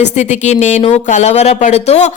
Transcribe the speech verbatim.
పరిస్థితికి నేను కలవరపడుతూ